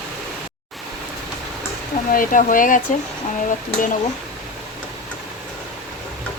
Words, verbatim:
আমার এটা হয়ে গেছে, আমি এবার তুলে নেব।